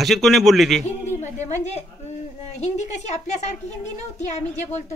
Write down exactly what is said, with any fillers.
भाषेत कोणी बोलली ती? हिंदीमध्ये. म्हणजे हिंदी कशी आपल्यासारखी हिंदी नव्हती, आम्ही जे बोलतो